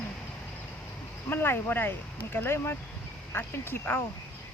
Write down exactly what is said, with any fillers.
มันไหลบ่ได้นี่ก็เลยมาอัดเป็นคลิปเอา